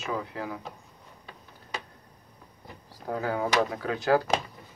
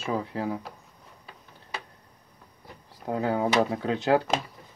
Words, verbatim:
фена. Вставляем обратно крыльчатку.